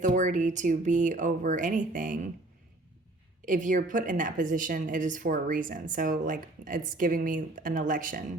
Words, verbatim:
authority to be over anything, if you're put in that position, it is for a reason. So like it's giving me an election.